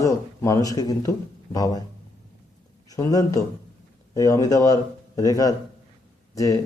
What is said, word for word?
মানুষকে কিন্তু ভাবায়। শুনলেন তো এই অমিতাভ আর রেখার যে